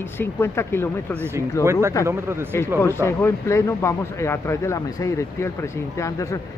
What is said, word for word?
cincuenta kilómetros de ciclorruta. cincuenta kilómetros de ciclorruta. El Consejo en pleno, vamos eh, a través de la mesa directiva del presidente Anderson,